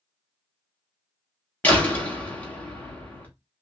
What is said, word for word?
(no speech)